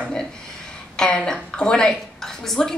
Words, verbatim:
pregnant. And when I was looking